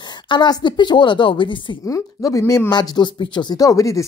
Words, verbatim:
And as the picture one of them already see, hmm? no be me match those pictures. It already the